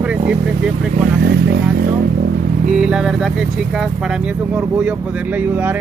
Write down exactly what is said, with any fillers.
Siempre, siempre con la frente en alto. Y la verdad que, chicas, para mí es un orgullo poderle ayudar